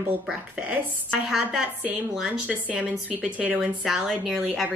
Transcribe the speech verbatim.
breakfast. I had that same lunch, the salmon, sweet potato, and salad, nearly every